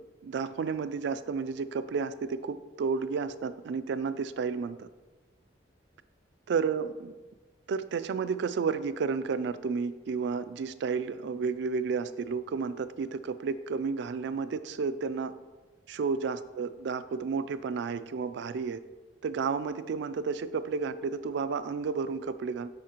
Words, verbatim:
दाखवण्यामध्ये जास्त म्हणजे जे कपडे असते ते खूप तोडगे असतात आणि त्यांना ते स्टाईल म्हणतात. तर अ, तर त्याच्यामध्ये कसं वर्गीकरण करणार तुम्ही? किंवा जी स्टाईल अ, वेगळी-वेगळी असते. लोकं म्हणतात, की इथं कपडे कमी घालण्यामध्येच अ, त्यांना शो जास्त दाखवतो, मोठेपणा आहे किंवा भारी आहे. तर गावामध्ये ते म्हणतात, "असे कपडे घातले तर तू बाबा अंग भरून कपडे घाल."